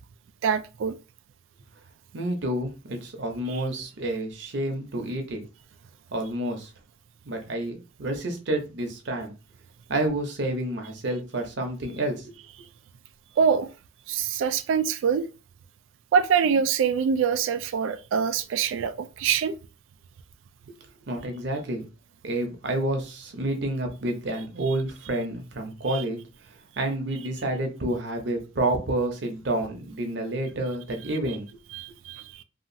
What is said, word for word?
that good. Me too. It's almost a shame to eat it. Almost. But I resisted this time. I was saving myself for something else. Oh, suspenseful. What were you saving yourself for a special occasion? Not exactly. Eh, I was meeting up with an old friend from college and we decided to have a proper sit down dinner later that evening.